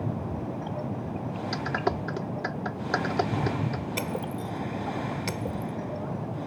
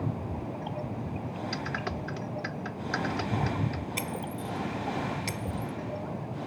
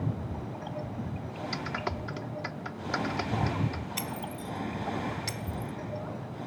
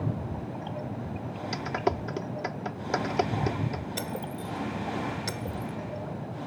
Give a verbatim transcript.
(no speech)